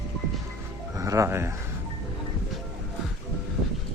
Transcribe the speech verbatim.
грає.